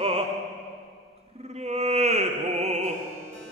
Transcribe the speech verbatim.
credo